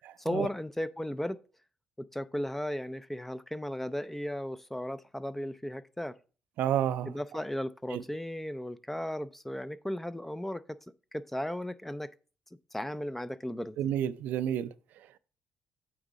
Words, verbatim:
آه، تصوّر أنت يكون البرد وتاكلها يعني فيها القيمة الغذائية والسعرات الحرارية اللي فيها كتار، آه، إضافة إلى أكيد، البروتين والcarbs ويعني كل هاد الأمور كت كتعاونك أنك ت تتعامل مع داك البرد. جميل، جميل.